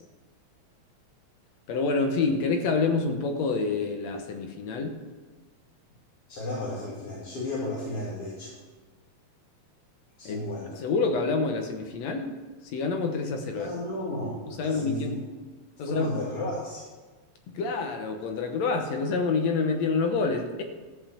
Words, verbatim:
Pero bueno, en fin, ¿querés que hablemos un poco de la semifinal? Ya hablamos de la semifinal. Yo iría por la final, de hecho. Eh, ¿Seguro que hablamos de la semifinal? Si ganamos tres a cero. Ah, no. No sabemos ni quién. No sabemos. Contra Croacia. Claro, contra Croacia. No sabemos ni quién le metieron los goles.